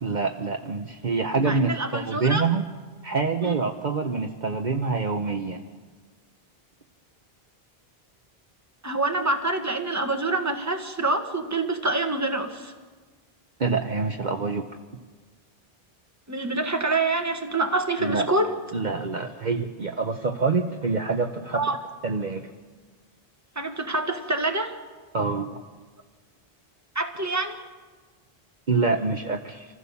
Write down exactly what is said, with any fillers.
لأ، لأ، مش هي حاجة مع إن الأباجورة بنستخدمها حاجة إمم. يعتبر بنستخدمها يوميًا. هو أنا باعترض لإن الأباجورة ما لهاش راس وبتلبس طاقية من غير راس. لأ، لأ، هي مش الأباجورة. مش بتضحك عليّا يعني عشان تنقّصني في لأ، البسكوت؟ لأ، لأ، هي ي أبسّطها لِك، هي حاجة بتتحط في آه. التلاجة. حاجة بتتحط في التلاجة؟ آه. أكل يعني؟ لأ، مش أكل.